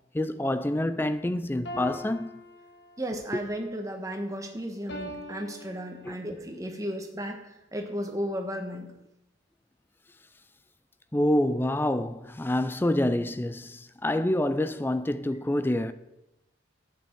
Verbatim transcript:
His original paintings in person? Yes, I went to the Van Gogh Museum in Amsterdam and a few a few years back it was overwhelming. Oh wow, I'm so jealous. I we always wanted to go there.